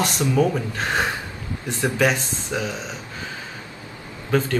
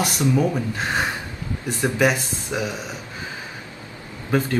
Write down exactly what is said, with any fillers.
awesome moment. It's the best uh, birthday